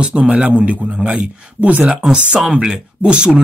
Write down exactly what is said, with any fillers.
non malamu ndeko na ngai bozala ensemble bosolo